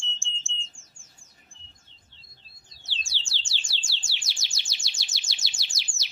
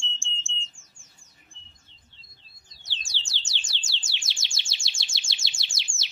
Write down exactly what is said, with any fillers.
(no speech)